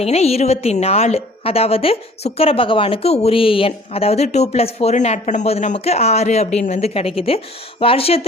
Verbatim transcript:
இருபத்தி நாலு, அதாவது சுக்கிர பகவானுக்கு உரிய எண். அதாவது டூ ப்ளஸ் ஃபோர்னு ஆட் பண்ணும்போது நமக்கு ஆறு அப்படின்னு வந்து கிடைக்குது. வருஷத்து